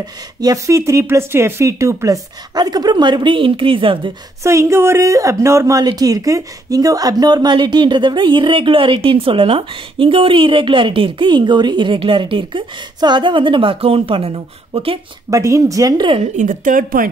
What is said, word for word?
F E three plus to F E two plus அதுக்கப்புறம் மறுபடியும் increase ஆகுது. So இங்கே ஒரு அப்நார்மாலிட்டி இருக்குது. இங்கே அப்நார்மாலிட்டின்றதை விட இர்ரெகுலாரிட்டின்னு சொல்லலாம். இங்கே ஒரு இர்ரெகுலாரிட்டி இருக்குது, இங்கே ஒரு இர்ரெகுலாரிட்டி இருக்குது. ஸோ அதை வந்து நம்ம அக்கௌண்ட் பண்ணணும். ஓகே, பட் இன் ஜென்ரல் இந்த தேர்ட் பாயிண்ட்